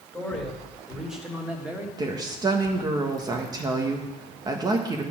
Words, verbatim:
Doria reached him on that very... They're stunning girls, I tell you. I'd like you to